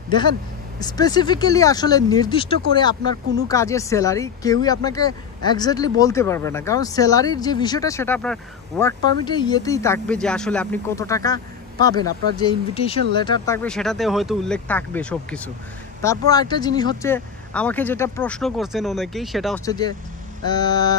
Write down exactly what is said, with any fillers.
দেখেন স্পেসিফিক্যালি আসলে নির্দিষ্ট করে আপনার কোনো কাজের স্যালারি কেউই আপনাকে এক্স্যাক্টলি বলতে পারবে না, কারণ স্যালারির যে বিষয়টা সেটা আপনার ওয়ার্ক পারমিটের ইয়েতেই থাকবে যে আসলে আপনি কত টাকা পাবেন, আপনার যে ইনভিটেশন লেটার থাকবে সেটাতে হয়তো উল্লেখ থাকবে সব কিছু। তারপর আরেকটা জিনিস হচ্ছে আমাকে যেটা প্রশ্ন করছেন অনেকেই, সেটা হচ্ছে যে